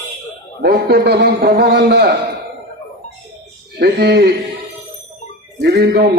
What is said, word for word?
বক্তব্য এবং প্রপাগান্ডা সেটি বিভিন্ন